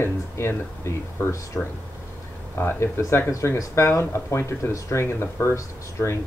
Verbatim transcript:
in the first string. Uh, if the second string is found, a pointer to the string in the first string